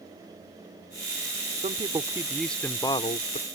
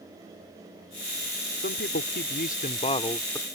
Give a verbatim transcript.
Some people keep yeast in bottles, but